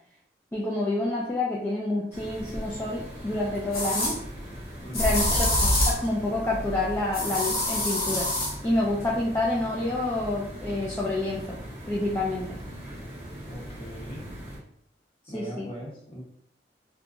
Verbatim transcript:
Y como vivo en una ciudad que tiene muchísimo sol durante todo el año, realmente me gusta como un poco capturar la, la luz en pintura. Y me gusta pintar en óleo eh, sobre lienzo, principalmente. Okay. Sí, bueno, sí. Pues,